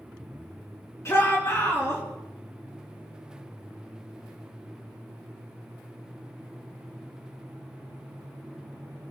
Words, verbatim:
Come on!